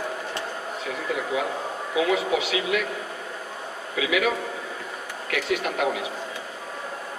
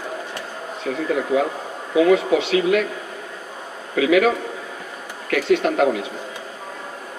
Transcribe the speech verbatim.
Si es intelectual, ¿cómo es posible, primero, que exista antagonismo?